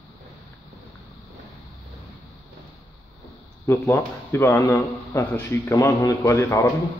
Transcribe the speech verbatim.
نطلع. يبقى عنا آخر شيء كمان هون كواليت عربي.